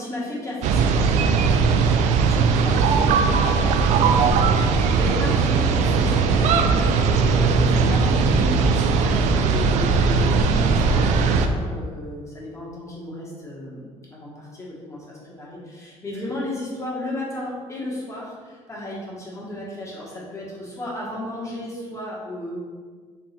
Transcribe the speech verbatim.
Ich mal fit dafür. Ça dépend du temps qu'il nous reste euh, avant de partir et de commencer à se préparer. Mais vraiment, les histoires le matin et le soir, pareil, quand ils rentrent de la crèche. Alors, ça peut être soit avant de manger, soit euh,